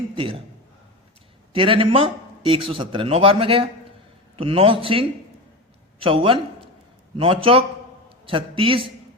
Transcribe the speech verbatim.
तेरह, तेरह निम्मा एक सौ सत्रह, नौ बार में गया तो नौ छिंग चौवन, नौ चौक छत्तीस